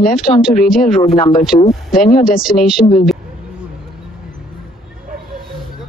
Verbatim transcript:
Left onto Radial Road number two, then your destination will be